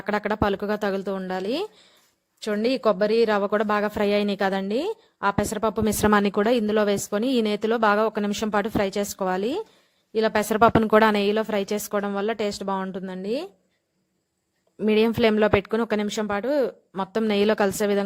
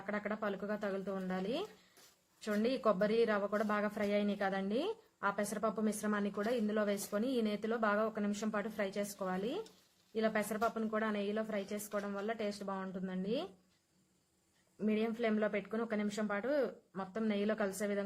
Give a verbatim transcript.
అక్కడక్కడ పలుకుగా తగులుతూ ఉండాలి. చూడండి ఈ కొబ్బరి రవ్వ కూడా బాగా ఫ్రై అయినాయి కదండి. ఆ పెసరపప్పు మిశ్రమాన్ని కూడా ఇందులో వేసుకొని ఈ నేతిలో బాగా ఒక నిమిషం పాటు ఫ్రై చేసుకోవాలి. ఇలా పెసరపప్పును కూడా ఆ నెయ్యిలో ఫ్రై చేసుకోవడం వల్ల టేస్ట్ బాగుంటుందండి. మీడియం ఫ్లేమ్లో పెట్టుకుని ఒక నిమిషం పాటు మొత్తం నెయ్యిలో కలిసే విధంగా